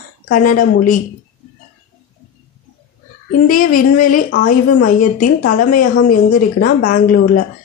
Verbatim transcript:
கன்னட மொழி. இந்திய விண்வெளி ஆய்வு மையத்தின் தலைமையகம் எங்கே இருக்குன்னா பெங்களூரில்.